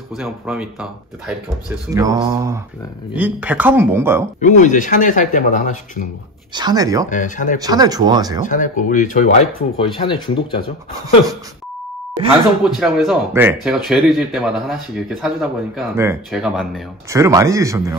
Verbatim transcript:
고생한 보람이 있다. 근데 다 이렇게 없애 숨겨놨어. 이 백합은 뭔가요? 요거 이제 샤넬 살 때마다 하나씩 주는 거. 샤넬이요? 네, 샤넬 거. 샤넬 좋아하세요? 샤넬 거. 우리 저희 와이프 거의 샤넬 중독자죠. 반성꽃이라고 해서 네. 제가 죄를 지을 때마다 하나씩 이렇게 사주다 보니까 네. 죄가 많네요. 죄를 많이 지으셨네요.